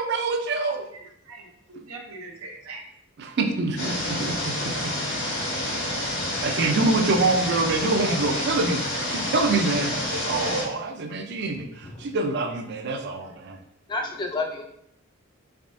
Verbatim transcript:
I can't do with your homegirl, man. Your homegirl killing me. Killing me, man. Oh, I said, man, she in me. She doesn't love you, man. That's all, man. Now she just love you.